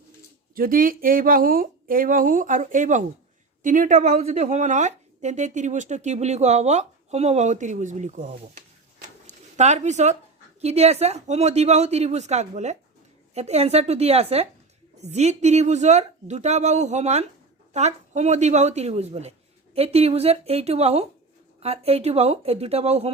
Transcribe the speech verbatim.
যদি এই বাহু এই বাহু আৰু এই বাহু তিনিটা বাহু যদি সমান হয় তেন্তে ত্ৰিভুজটো কি বুলি কোৱা হ'ব সমবাহু ত্ৰিভুজ বুলি কোৱা হ'ব তাৰ পিছত কি দিয়া আছে সমদ্বিবাহু ত্ৰিভুজ কাক বলে এটা এনসারটো দিয়া আছে যি ত্ৰিভুজৰ দুটা বাহু সমান তাক সমদ্বিবাহু ত্ৰিভুজ বলে এই ত্ৰিভুজৰ এইটো বাহু আর এইটো বাহু এই দুটা বাহু